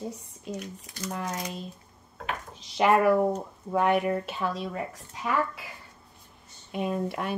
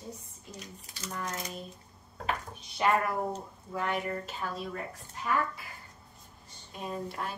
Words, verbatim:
This is my Shadow Rider Calyrex pack, and I'm